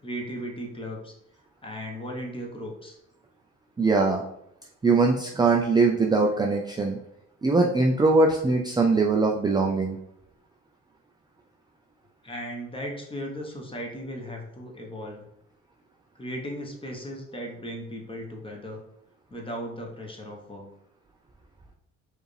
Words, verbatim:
creativity clubs, and volunteer groups. Yeah, humans can't live without connection. Even introverts need some level of belonging. And that's where the society will have to evolve, creating spaces that bring people together without the pressure of work.